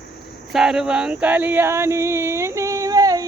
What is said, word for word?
సర్వం కళ్యాణి నీవే